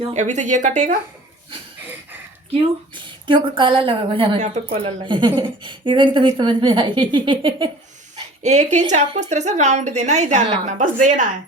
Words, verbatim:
अभी तो ये कटेगा। क्यों? क्योंकि काला लगा जाना यहाँ पे, कॉलर लगा इधर तो भी समझ में आएगी। एक इंच आपको इस तरह से राउंड देना, ये ध्यान रखना, बस देना है।